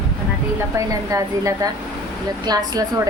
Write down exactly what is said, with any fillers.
पण आता हिला पहिल्यांदा आज हिला आता क्लासला सोडायचं